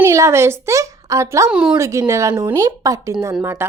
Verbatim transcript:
ఇలా వేస్తే అట్లా మూడు గిన్నెల నూనె పట్టిందనమాట.